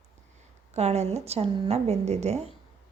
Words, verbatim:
ಕಾಳೆಲ್ಲ ಚೆನ್ನಾಗಿ ಬೆಂದಿದೆ.